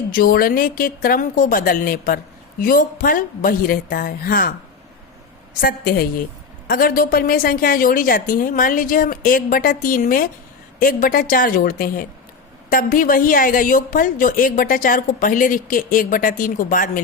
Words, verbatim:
जोड़ने के क्रम को बदलने पर योगफल वही रहता है। हाँ, सत्य है ये। अगर दो परिमेय संख्याएं जोड़ी जाती हैं, मान लीजिए हम एक बटा तीन में एक बटा चार जोड़ते हैं, तब भी वही आएगा योगफल जो एक बटा चार को पहले लिख के एक बटा तीन को बाद में